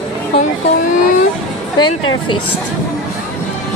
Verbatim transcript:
Hong Kong Winter Feast.